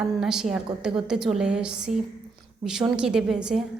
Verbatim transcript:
রান্না শেয়ার করতে করতে চলে এসেছি। ভীষণ খিদে পেয়েছে,